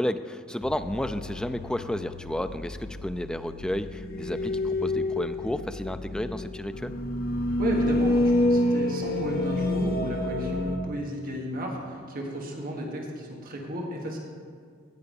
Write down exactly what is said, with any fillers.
collègues. Cependant, moi je ne sais jamais quoi choisir, tu vois. Donc est-ce que tu connais des recueils, des applis qui proposent des poèmes courts, faciles à intégrer dans ces petits rituels? Ouais, évidemment, hein, je peux te citer cent poèmes d'un jour ou la collection Poésie Gallimard qui offre souvent des textes qui sont très courts et faciles.